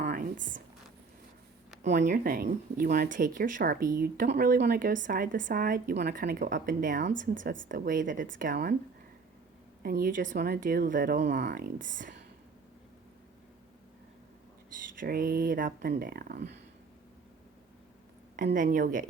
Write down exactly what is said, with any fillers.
lines on your thing. You want to take your Sharpie. You don't really want to go side to side. You want to kind of go up and down since that's the way that it's going. And you just want to do little lines. Straight up and down. And then you'll get